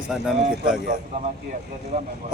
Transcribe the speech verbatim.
ਕਿਸਾਨਾਂ ਨੂੰ ਕੀਤਾ ਗਿਆ।